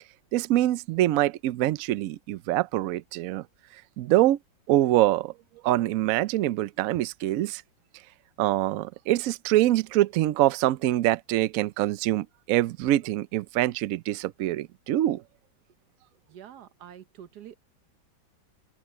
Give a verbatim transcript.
This means they might eventually evaporate, uh, though over unimaginable time scales. Uh, it's strange to think of something that uh, can consume everything eventually disappearing too. Yeah, I totally